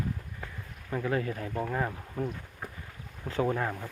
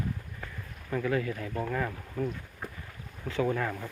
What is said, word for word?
มันก็เลยเห็นไหบ่องามมันมันโซน้ำครับ